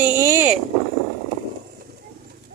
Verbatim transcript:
นี้